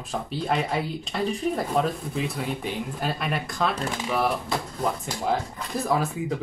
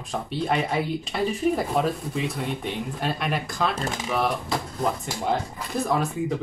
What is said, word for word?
Shopee. I, I, I literally like ordered way too many things and, and I can't remember what's in what. This is honestly the